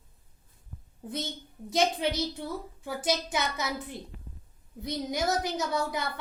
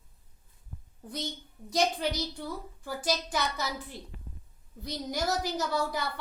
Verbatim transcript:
We get ready to protect our country. We never think about our